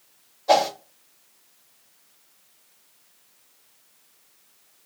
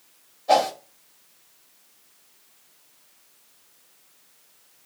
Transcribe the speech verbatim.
(no speech)